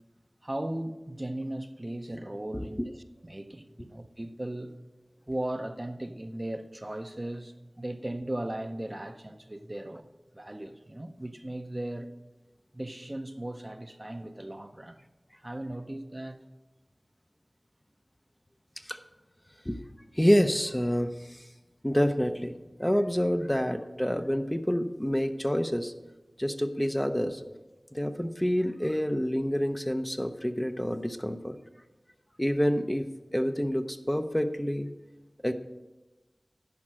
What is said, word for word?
how genuineness plays a role in decision making. You know, people who are authentic in their choices, they tend to align their actions with their own values, you know, which makes their decisions more satisfying with the long run. Have you noticed that? Yes, uh, definitely. I've observed that uh, when people make choices just to please others, they often feel a lingering sense of regret or discomfort. Even if everything looks perfectly uh,